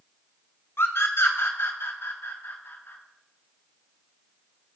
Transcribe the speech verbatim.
(no speech)